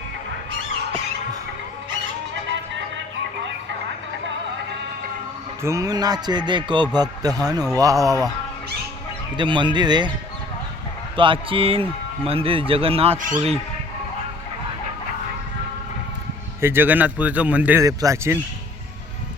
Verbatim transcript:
तुम नाचे देखो भक्त हनु. वा वा वा. इथे मंदिर आहे, प्राचीन मंदिर जगन्नाथपुरी. हे जगन्नाथपुरीचं मंदिर आहे प्राचीन.